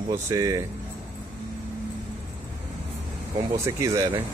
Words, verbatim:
você como você quiser, né?